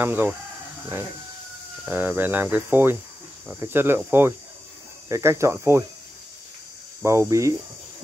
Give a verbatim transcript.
năm rồi. Đấy. À, về làm cái phôi và cái chất lượng phôi, cái cách chọn phôi, bầu bí